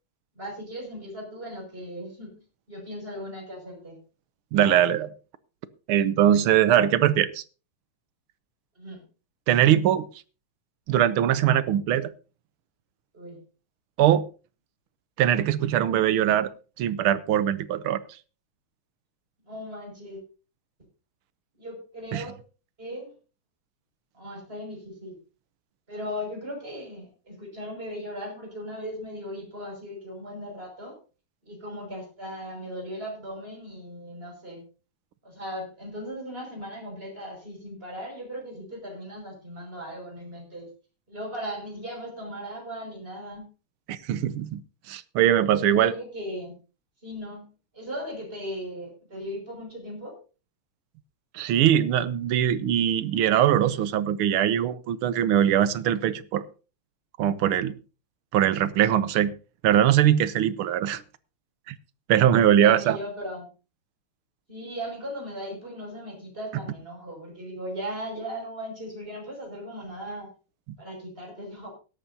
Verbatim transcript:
Va, si quieres empieza tú en lo que yo pienso alguna que hacerte. Dale, dale, dale. Entonces, a ver, ¿qué prefieres? Ujú. ¿Tener hipo durante una semana completa Uy. o tener que escuchar a un bebé llorar sin parar por veinticuatro horas? Oh, manches. Yo creo que... Oh, está bien difícil. Pero yo creo que escuchar a un bebé llorar, porque una vez me dio hipo así de que un buen de rato y como que hasta me dolió el abdomen y no sé. O sea, entonces una semana completa así sin parar, yo creo que sí te terminas lastimando algo, no inventes. Y luego para ni siquiera puedes tomar agua ni nada. Oye, me pasó Yo igual. creo que sí, ¿no? Eso de que te, te dio hipo mucho tiempo. Sí, no, di- y, y era doloroso, o sea, porque ya llegó un punto en que me dolía bastante el pecho por, como por el, por el reflejo, no sé. La verdad no sé ni qué es el hipo, la verdad, pero me dolía Ya ni bastante. yo, pero sí, a mí cuando me da hipo y no se me quita hasta me enojo, porque digo, ya, ya, no manches, porque no puedes hacer como nada para quitártelo.